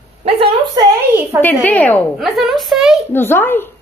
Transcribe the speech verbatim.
Mas eu não sei fazer. Entendeu? Mas eu não sei. No zóio?